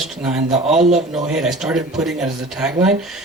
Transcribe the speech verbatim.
and the all love no hate, I started putting it as a tagline